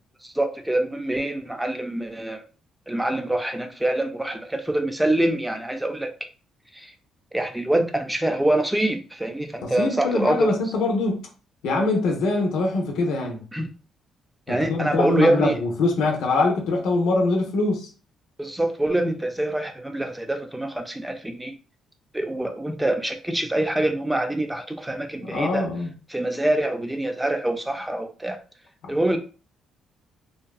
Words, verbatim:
بالظبط كده. المهم ايه، المعلم آه، المعلم راح هناك فعلا، وراح المكان فضل مسلم. يعني عايز اقول لك، يعني الواد انا مش فاهم، هو نصيب فاهمني، فانت نصيب ساعة كل حاجه، بس القدر. انت برضو يا عم انت ازاي انت رايحهم في كده يعني؟ انت يعني انا طلعت بقول له يا مبلغ ابني، وفلوس معاك، طب على الاقل كنت رحت اول مره من غير فلوس. بالظبط بقول له يا ابني انت ازاي رايح بمبلغ زي ده ثلاثمائة وخمسين الف جنيه، ب- و- وانت مشكتش في اي حاجه، ان هم قاعدين يبعتوك في اماكن بعيده، اه. في مزارع ودنيا زرع وصحراء وبتاع. المهم